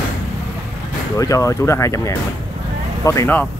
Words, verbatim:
Gửi cho chú đó hai trăm ngàn mình. Có tiền đó không?